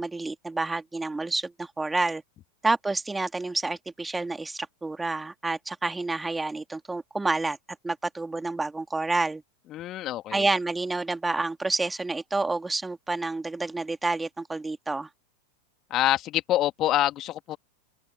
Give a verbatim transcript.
maliliit na bahagi ng malusog na coral. Tapos tinatanim sa artificial na istruktura at saka hinahayaan itong tu- kumalat at magpatubo ng bagong coral. Hmm, okey. Ayan, malinaw na ba ang proseso na ito o gusto mo pa ng dagdag na detalye tungkol dito? Ah, sige po, opo, ah, gusto ko po